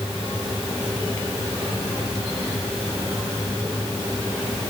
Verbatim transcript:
(no speech)